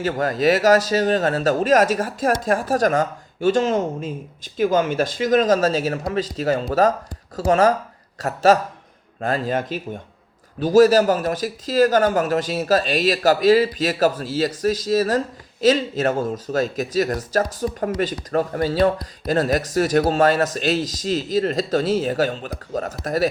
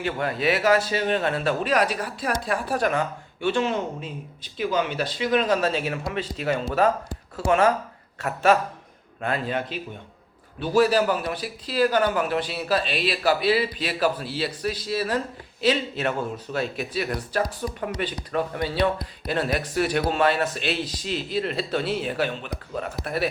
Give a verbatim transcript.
게 뭐야? 얘가 실근을 가는다. 우리 아직 핫해 핫해 핫하잖아. 요 정도 우리 쉽게 구합니다. 실근을 간다는 얘기는 판별식 D가 영보다 크거나 같다 라는 이야기고요. 누구에 대한 방정식? T에 관한 방정식이니까 A의 값 일, B의 값은 이 엑스, C에는 일이라고 놓을 수가 있겠지. 그래서 짝수 판별식 들어가면요, 얘는 X제곱 마이너스 에이 씨 일을 했더니 얘가 영보다 크거나 같아야 돼.